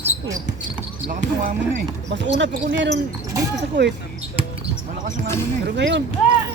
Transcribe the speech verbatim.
Malakas yung amo na eh. Mas una pa ko niya nun dito sa Kuwait. Malakas yung amo na eh. Pero ngayon,